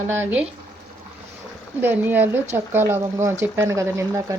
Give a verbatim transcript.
అలాగే ధనియాలు, చెక్క, లవంగం చెప్పాను కదా ఇందాక